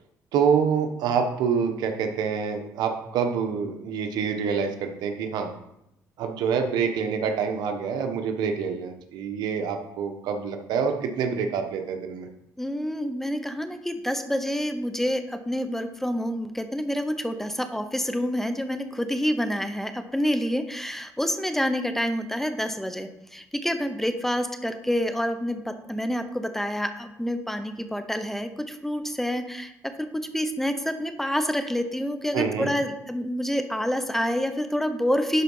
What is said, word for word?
तो आप क्या कहते हैं, आप कब ये चीज़ रियलाइज़ करते हैं कि हाँ, अब जो है ब्रेक लेने का टाइम आ गया है, अब मुझे ब्रेक ले लेना चाहिए? ये आपको कब लगता है और कितने ब्रेक आप लेते हैं दिन में? उम, मैंने कहा ना कि दस बजे मुझे अपने वर्क फ्रॉम होम कहते हैं ना, मेरा वो छोटा-सा ऑफ़िस रूम है जो मैंने खुद ही बनाया है अपने लिए, उसमें जाने का टाइम होता है दस बजे। ठीक है? मैं ब्रेकफ़ास्ट करके और अपने पत मैंने आपको बताया अपने पानी की बॉटल है, कुछ फ्रूट्स है या फिर कुछ भी स्नैक्स अपने पास रख लेती हूँ कि हुँ, अगर हुँ। थोड़ा अ, मुझे आलस आए या फिर थोड़ा बोर फ़ील